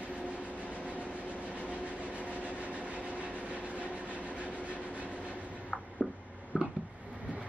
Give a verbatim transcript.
(no speech)